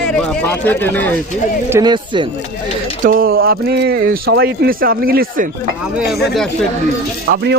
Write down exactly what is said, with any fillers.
বাসে ট্রেনে এসেছি। ট্রেনে এসছেন তো আপনি সবাই ইট নিচ্ছেন, আপনি কি নিচ্ছেন? আমি আপনিও